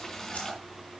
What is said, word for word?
(no speech)